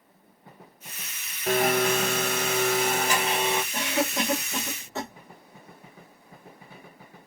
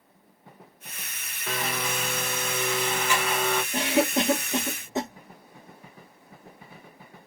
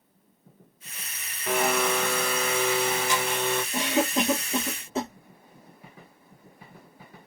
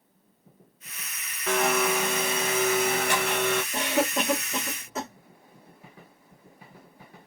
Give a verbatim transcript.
(no speech)